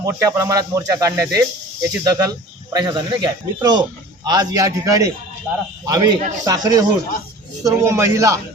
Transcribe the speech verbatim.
मोठ्या प्रमाणात मोर्चा काढण्यात येईल, याची दखल प्रशासनाने घ्यावी। मित्र, आज या ठिकाणी आम्ही साखरेहून सर्व महिला